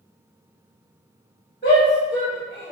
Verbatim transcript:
Bitch, stupid penis.